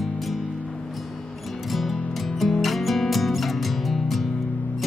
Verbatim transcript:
(no speech)